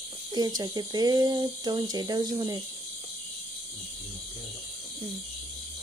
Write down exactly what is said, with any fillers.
Kia cho cái bé trong chế đâu rồi này. Ừ.